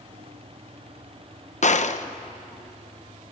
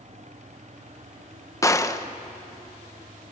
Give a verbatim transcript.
(no speech)